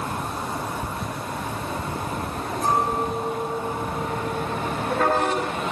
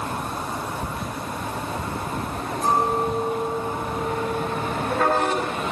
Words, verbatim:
(no speech)